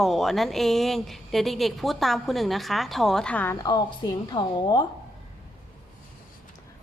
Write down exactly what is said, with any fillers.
ถอนั่นเองเดี๋ยวเด็กๆพูดตามครูหนึ่งนะคะถอฐานออกเสียงถอ